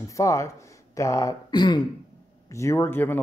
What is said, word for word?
five, that you were given a